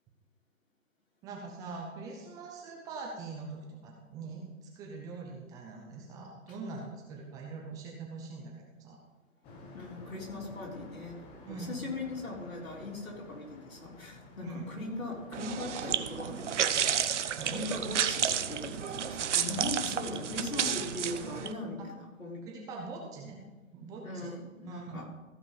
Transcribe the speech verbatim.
なんかさ、クリスマスパーティーの時とかに作る料理みたいなのでさ、どんなの作るかいろいろ教えてほしいんだけどさ。うん、クリスマスパーティーね。うん、久しぶりにさ、この間インスタとか見ててさ、なんかクリパー、クリパーって言葉が出てきて、クリパーボッチっていう、なんかクリスマスっていうかあれなのみたいな。クリパーボッチね。ボッチ。うん、なんか。